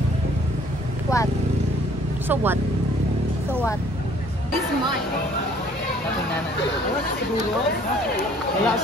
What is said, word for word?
What? So what? So what? It's mine.